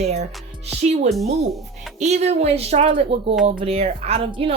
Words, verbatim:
there, she would move. Even when Charlotte would go over there, out of, you know,